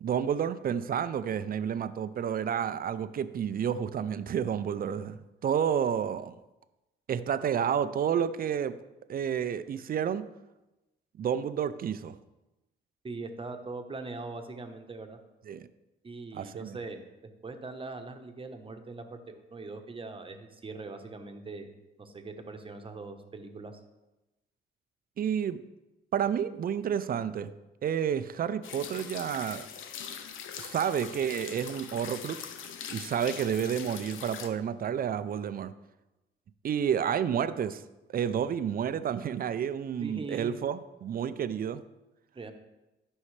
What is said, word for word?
Dumbledore pensando que Snape le mató, pero era algo que pidió justamente Dumbledore. Todo estrategado, todo lo que eh, hicieron, Dumbledore quiso. Sí, estaba todo planeado básicamente, ¿verdad? Sí, Y así no mismo. sé, después están la- las Reliquias de la Muerte en la parte uno y dos que ya es el cierre básicamente. No sé qué te parecieron esas dos películas. Y para mí, muy interesante. Eh, Harry Potter ya sabe que es un Horrocrux y sabe que debe de morir para poder matarle a Voldemort. Y hay muertes. Eh, Dobby muere también ahí, un Sí, elfo muy querido. real.